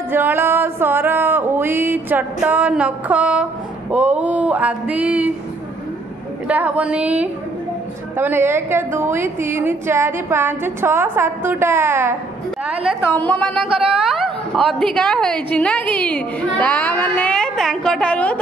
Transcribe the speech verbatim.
जल सर उई चट नख ओ आदि इटा हेनी तमें एक दुई तीन चार पाँच छ सातटा ताले तुम मानकर अधिका होइछि ना कि ता माने तांको ठारू